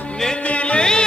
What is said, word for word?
Ne dile